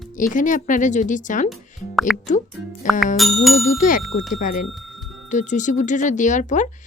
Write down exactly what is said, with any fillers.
এখানে আপনারা যদি চান একটু গুঁড়ো দুধও অ্যাড করতে পারেন। তো চুষি বুটেটা দেওয়ার পর